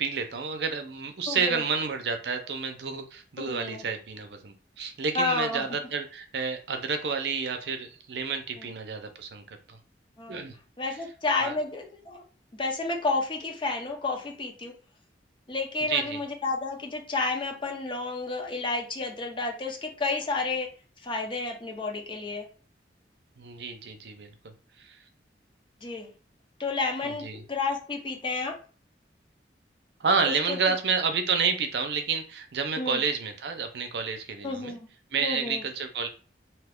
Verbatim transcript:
P लेता हूँ, अगर उम, उससे अगर ओह! मन भर जाता है तो मैं दू दूध वाली ओह! चाय पीना पसंद लेकिन मैं हाँ। ज़्यादातर अ, अदरक वाली या फिर लेमन टी हुँ। पीना ज़्यादा पसंद करता हूँ। हुँ, अ, वैसे चाय हाँ। में ब वैसे मैं कॉफ़ी की फ़ैन हूँ, कॉफ़ी पीती हूँ। लेकिन जी, अभी जी। मुझे याद आया कि जो चाय में अपन लौंग, इलायची, अदरक डालते हैं, उसके कई सारे फ़ायदे हैं अपनी बॉडी के लिए। जी, जी, जी, बिल्कुल। जी, तो लेमन जी। ग्रास भी पीते हैं आप? हाँ, उसके लेमन भी ग्रास मैं अभी तो नहीं पीता हूँ, लेकिन जब मैं हुँ। कॉलेज में था, अपने कॉलेज के हुँ, दिनों में, हुँ। मैं हुँ, हुँ। Agriculture call